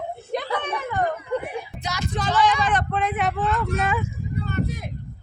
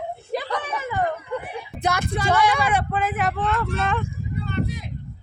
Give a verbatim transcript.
চলো এবার ওপরে যাবো আমরা।